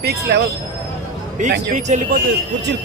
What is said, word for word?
peaks level peaks peaks వెళ్ళిపోతుంది కుర్చీలు